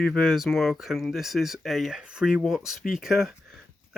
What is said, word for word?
YouTubers and welcome. This is a three watt speaker